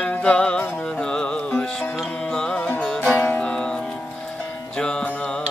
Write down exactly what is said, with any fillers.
sevdanın aşkın narından cana